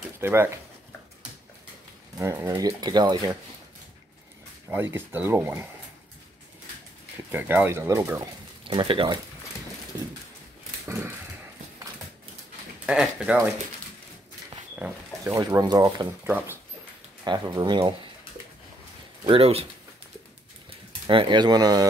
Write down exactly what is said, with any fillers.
Stay back. Alright, we're gonna get Kigali here. Kigali gets the little one. Kigali's a little girl. Come here, Kigali. Eh, Kigali. Well, she always runs off and drops half of her meal. Weirdos. Alright, you guys wanna